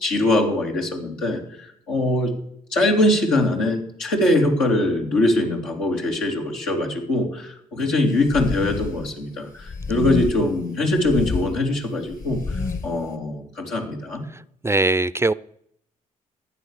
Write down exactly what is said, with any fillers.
지루하고 막 이랬었는데 어 짧은 시간 안에 최대의 효과를 누릴 수 있는 방법을 제시해 줘 주셔 가지고 어 굉장히 유익한 대화였던 것 같습니다. 여러 가지 좀 현실적인 조언해 주셔 가지고 어 감사합니다. 네. 이렇게